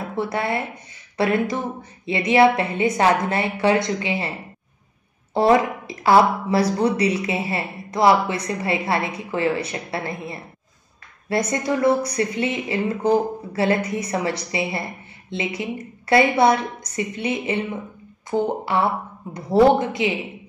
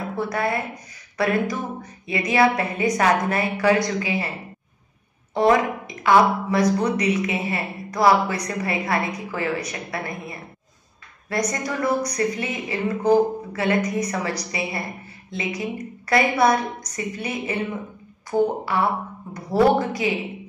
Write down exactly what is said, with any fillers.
होता है, परंतु यदि आप पहले साधनाएं कर चुके हैं और आप मजबूत दिल के हैं तो आपको इसे भय खाने की कोई आवश्यकता नहीं है। वैसे तो लोग सिफली इल्म को गलत ही समझते हैं, लेकिन कई बार सिफली इल्म को आप भोग के